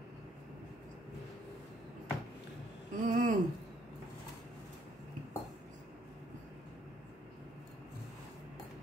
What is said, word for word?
Mmm.